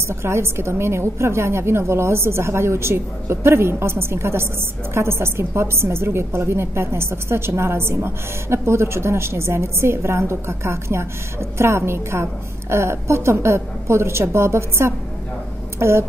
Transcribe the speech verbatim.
kraljevske domene upravljanja Vinovolozu, zahvaljujući prvim osmanskim katastarskim popisima iz druge polovine petnaestog stoljeća, nalazimo na području današnje Zenice, Vranduka, Kaknja, Travnika, potom područja Bobovca,